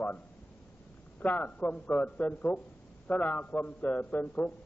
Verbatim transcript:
ก่อนชาติความเกิดเป็นทุกข์ชราความแก่เป็นทุกข์